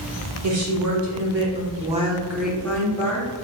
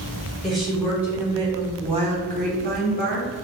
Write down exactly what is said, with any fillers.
If she worked in a bit of wild grapevine bark,